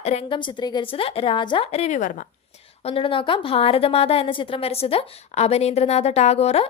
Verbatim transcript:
രംഗം ചിത്രീകരിച്ചത് രാജ രവിവർമ്മ. ഒന്നുകൂടെ നോക്കാം. ഭാരതമാത എന്ന ചിത്രം വരച്ചത് അബനീന്ദ്രനാഥ ടാഗോർ.